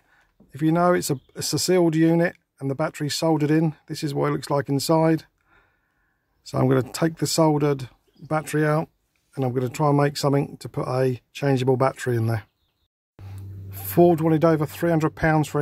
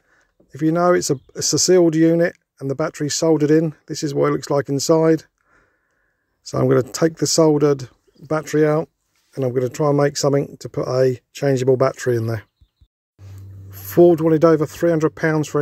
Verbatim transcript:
If you know, it's a, it's a sealed unit and the battery's soldered in. This is what it looks like inside. So I'm going to take the soldered battery out and I'm going to try and make something to put a changeable battery in there. Ford wanted over three hundred pounds for